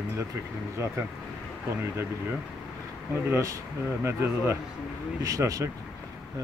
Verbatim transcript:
Milletvekilimiz zaten konuyu da biliyor. Bunu biraz e, medyada da işlersek